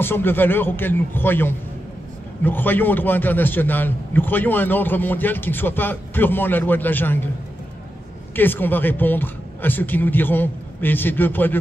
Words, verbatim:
Ensemble de valeurs auxquelles nous croyons. Nous croyons au droit international. Nous croyons à un ordre mondial qui ne soit pas purement la loi de la jungle. Qu'est-ce qu'on va répondre à ceux qui nous diront « mais c'est deux poids, deux